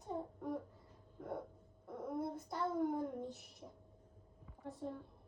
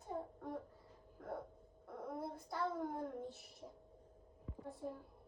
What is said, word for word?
Ми вставимо нижче.